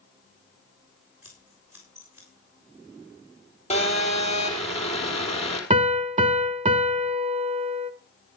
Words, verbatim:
(no speech)